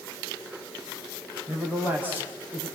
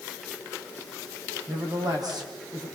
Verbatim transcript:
Nevertheless,